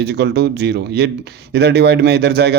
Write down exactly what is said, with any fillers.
equal to zero, ये इधर divide में इधर जाएगा